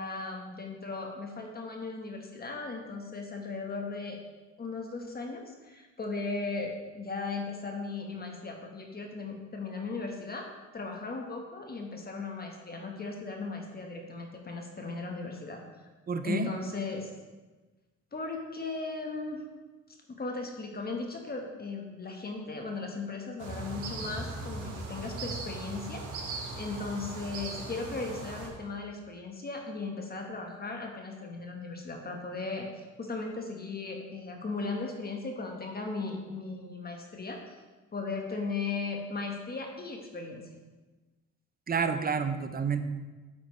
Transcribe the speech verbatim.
am, dentro, me falta un año de universidad, entonces alrededor de unos dos años poder ya empezar mi, mi maestría, porque yo quiero tener- terminar mi universidad, trabajar un poco y empezar una maestría. No quiero estudiar una maestría directamente apenas termine la universidad. ¿Por qué? Entonces, porque, mm, ¿cómo te explico? Me han dicho que eh, la gente, bueno, las empresas valoran mucho más como que tengas tu experiencia. Entonces, quiero priorizar el tema de la experiencia y empezar a trabajar apenas termine la universidad para poder justamente seguir eh, acumulando experiencia y cuando tenga mi, mi maestría, poder tener maestría y experiencia. Claro, claro, totalmente.